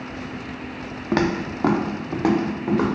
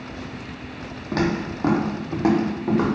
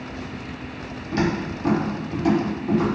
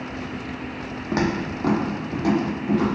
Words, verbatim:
(no speech)